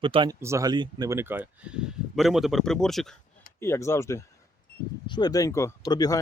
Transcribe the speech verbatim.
питань взагалі не виникає. Беремо тепер приборчик і, як завжди, швиденько пробігаємо.